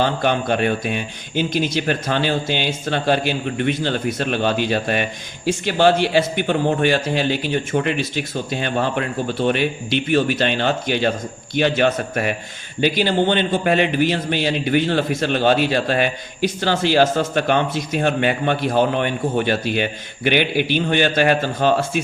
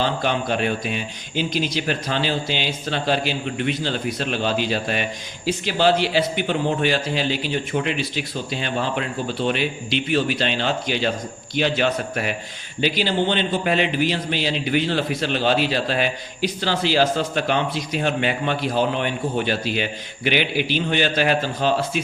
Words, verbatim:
काम कर रहे होते हैं, इनके नीचे फिर थाने होते हैं, इस तरह करके इनको डिविजनल ऑफिसर लगा दिया जाता है। इसके बाद ये एसपी प्रमोट हो जाते हैं, लेकिन जो छोटे डिस्ट्रिक्ट्स होते हैं वहाँ पर इनको बतौर डीपीओ भी तैनात किया जा किया जा सकता है, लेकिन अमूमन इनको पहले डिवीजन्स में यानी डिविजनल ऑफिसर लगा दिया जाता है। इस तरह से ये आस्ता आस्ता काम सीखते हैं और महकमा की हाव नाव इनको हो जाती है। ग्रेड एटीन हो जाता है, तनख्वाह अस्सी